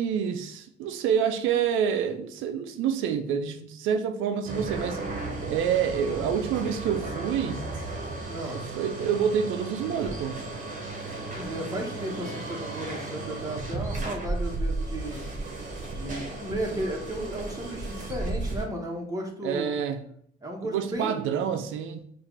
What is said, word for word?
Mas, não sei, eu acho que é. Não sei, não sei, cara, de certa forma, se você, mas é, eu- a última vez que eu fui, não, foi, eu voltei todo acostumado, pô. Já faz tempo assim que eu não vou no centro, dá até uma saudade às vezes de. de comer aquele. É porque é um sanduíche diferente, né, mano? É um gosto. É, É um um gosto gosto bem. padrão, assim.